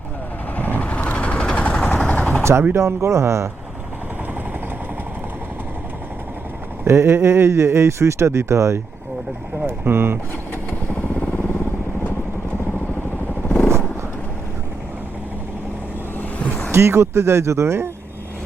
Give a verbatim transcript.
চাবিটা অন করো। হ্যাঁ এই যে এই সুইচটা দিতে হয়। ওটা দিতে হয়। হুম কি করতে চাইছো তুমি?